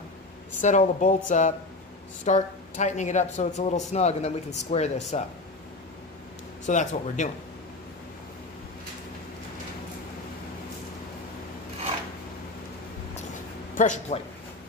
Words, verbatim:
set all the bolts up, start tightening it up so it's a little snug, and then we can square this up. So that's what we're doing. Pressure plate.